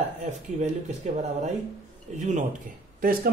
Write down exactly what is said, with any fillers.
F की value किसके बराबर आई, यू नॉट के। तो इसका